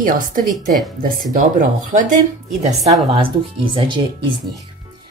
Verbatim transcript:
i ostavite da se dobro ohlade i da sav vazduh izađe iz njih.